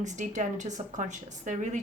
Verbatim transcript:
deep down into subconscious. They're really